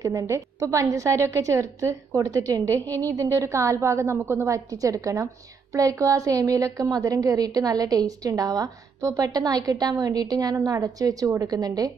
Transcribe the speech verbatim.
ുന്നുണ്ട്. ഇപ്പോൾ പഞ്ചസാരയൊക്കെ ചേർത്ത് കൊടുത്തിട്ടുണ്ട്. ഇനി ഇതിൻ്റെ ഒരു കാൽഭാഗം നമുക്കൊന്ന് വറ്റിച്ചെടുക്കണം. അപ്പോഴേക്കും ആ സേമിയയിലൊക്കെ മധുരം കയറിയിട്ട് നല്ല ടേസ്റ്റ് ഉണ്ടാവുക. അപ്പോൾ പെട്ടെന്ന് ആയി കിട്ടാൻ വേണ്ടിയിട്ട് ഞാനൊന്ന് അടച്ചു വെച്ച് കൊടുക്കുന്നുണ്ട്.